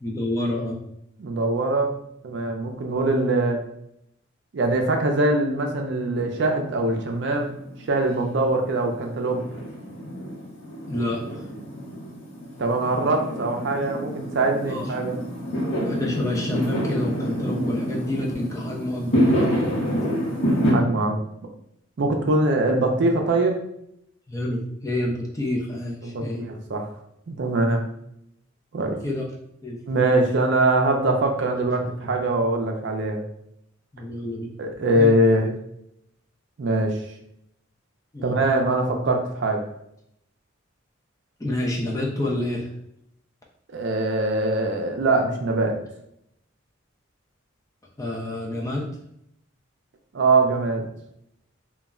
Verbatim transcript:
مدورة اه. مدورة تمام. ممكن نقول ال... يعني فاكهة زي ال- مثلا الشهد أو الشمام، الشهد اللي مدور كده، أو الكنتالوب. لا. طب أنا قربت أو حاجة ممكن تساعدني في اه، حاجة؟ حاجة شبه الشمام كده والكنتالوب والحاجات دي، لكن كحجم أكبر. حجم أكبر. ممكن تكون البطيخة طيب؟ حلو، هي البطيخ، عاش هي. البطيخ صح. تمام كويس. كده واحد صفر. ماشي، أنا هبدأ أفكر دلوقتي في حاجة وأقول لك عليها. يلا بينا. ابدأ. إيه. ماشي. يلا. تمام أنا فكرت في حاجة. ماشي، نبات ولا ايه؟ إيه لا مش نبات. آه، جماد. اه جماد.